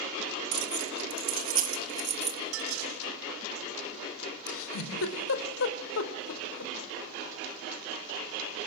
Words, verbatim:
(no speech)